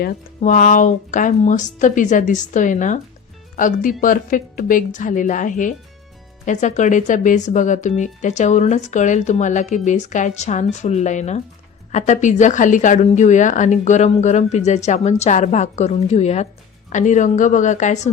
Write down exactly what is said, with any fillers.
Wow, काय मस्त pizza दिसतोय ना, अगदी परफेक्ट बेक झालेला आहे। याचा कडेचा बेस बघा तुम्ही, त्याच्यावरूनच कळेल तुम्हाला की बेस काय छान फुललाय ना। आता पिझ्झा खाली काढून घेऊया आणि गरम गरम पिझ्झाचे आपण चार भाग करून घेऊयात। आणि रंग बघा काय